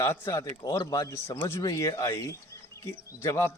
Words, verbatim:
साथ साथ एक और बात जो समझ में ये आई कि जब आप